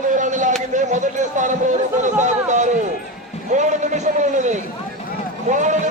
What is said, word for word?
లాగిందే మొదటి స్థానంలో కొనసాగుతారు. మూడు నిమిషములు ఉన్నది. మూడు